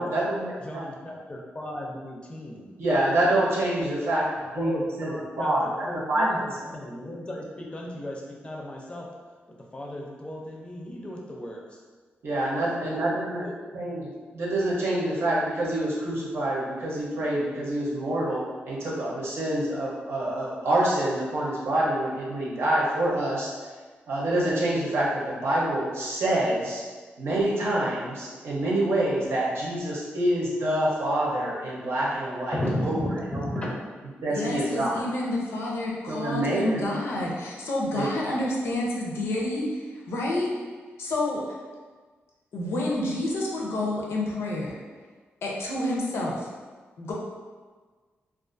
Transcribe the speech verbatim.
That don't, John chapter five, nineteen. Yeah, that don't change the fact that David said the Father. The Bible says, "The words I speak unto you, I speak not of myself, but the Father that dwelleth in me, he doeth the works." Yeah, and that and that doesn't change. That doesn't change the fact because he was crucified, because he prayed, because he was mortal, and he took the sins of, uh, of our sins upon his body when he died for us. Uh, that doesn't change the fact that the Bible says many times, in many ways, that Jesus is the Father in black and white, over and over. That's yes, because even the Father called him God. So God yeah. understands his deity, right? So when Jesus would go in prayer at, to himself, go